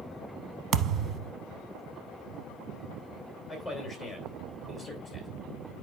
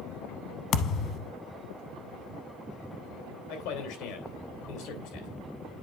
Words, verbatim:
I quite understand in the circumstances.